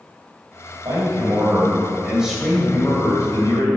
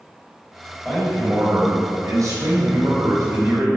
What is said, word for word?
Find more and swing the mirror to the nearest